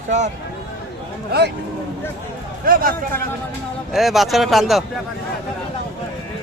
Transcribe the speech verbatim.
বাচ্চারা টান দাও।